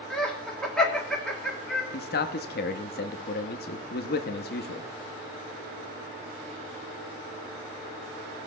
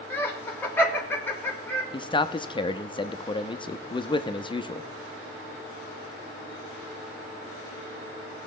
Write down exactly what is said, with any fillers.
He stopped his carriage and said to Koremitsu, who was with him as usual,